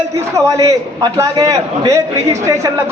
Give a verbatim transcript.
తీసుకోవాలి. అట్లాగే ఫేక్ రిజిస్ట్రేషన్లకు